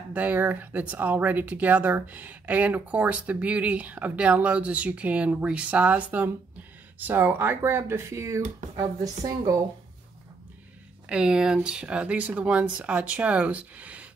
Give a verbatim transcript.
there that's already together. And of course, the beauty of downloads is you can resize them. So I grabbed a few of the single, and uh, these are the ones I chose.